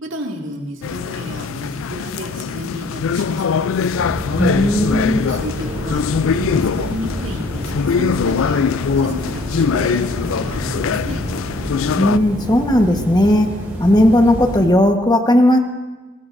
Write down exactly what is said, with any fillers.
不当然的美食有时候他完了在下从来就是买一个，就是从北京走，从北京走完了以后，一买这个到四代，就相当。そうなんですね。アメンボのことよくわかります。